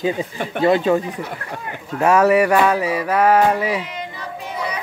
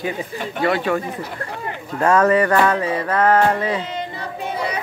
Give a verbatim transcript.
Yo, yo, dice, dale, dale, dale.